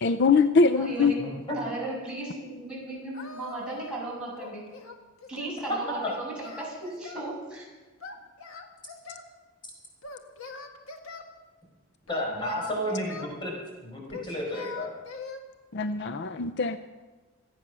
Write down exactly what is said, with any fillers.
Elbow మధ్యలో అయ్యో! తాతగారు ప్లీజ్ మీ మీ మీ మా మదర్‌ని కలవమాకండి. ప్లీజ్ కలవమాకండి. మమ్మీ చంపేస్తుంది నన్ను. త నాసమో నీకు గుర్తొచ్ గుర్తించలేదులే ఇక. నన్నా? అంతే.